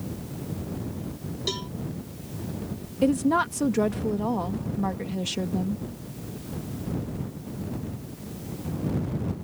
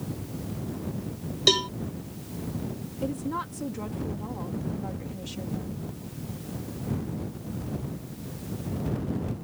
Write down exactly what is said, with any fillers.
It is not so dreadful at all, Margaret had assured them.